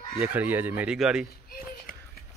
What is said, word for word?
ये खड़ी है जी मेरी गाड़ी।